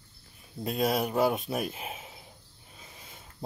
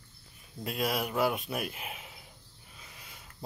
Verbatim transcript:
Big ass rattlesnake.